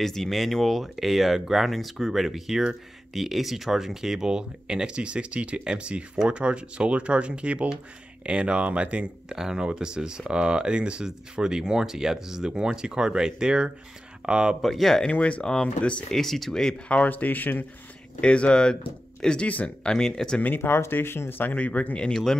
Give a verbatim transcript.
is the manual, a uh, grounding screw right over here, the A C charging cable, an X T sixty to M C four charge solar charging cable, and um, I think, I don't know what this is. Uh, I think this is for the warranty. Yeah, this is the warranty card right there. Uh, but yeah, anyways, um, this A C two A power station is a uh, is decent. I mean, it's a mini power station. It's not going to be breaking any limits.